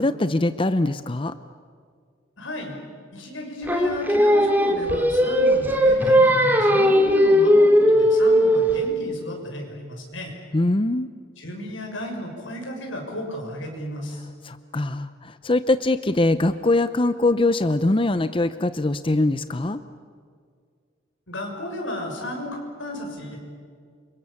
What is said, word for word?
だった事例ってあるんですか？はい。石垣島や沖縄諸島ではサンゴ全体が水の量を守ることでサンゴが元気に育った例がありますね。うーん、住民やガイドの声かけが効果を上げています。そっか。そういった地域で学校や観光業者はどのような教育活動をしているんですか？学校ではサンゴ観察